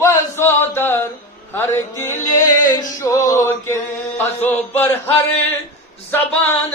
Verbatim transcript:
Bazodar har dile şoke, azo bar har zaban